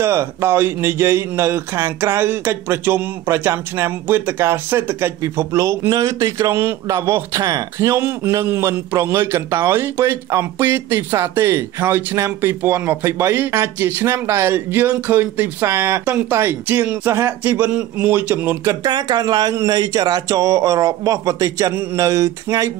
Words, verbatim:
โดยในยัยในขางกลายกิจประชุมประจำชนวิทยาเศรษฐกิจพิภพโลกในตีกรงดาวธาขยมหนึ่งมันโปรเงยกันต้อยไปอัมพีตีซาเต้หอยชนปีปอนมาไฟใบอาจีชนได้ยื่นคืนตีซาตั้งไตเจียงสหจีบันมวยจำนวนกันการการล้างในจราจรรอบบปฏิจันในไง